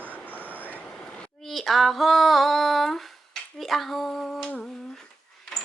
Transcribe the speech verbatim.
We are home. We are home.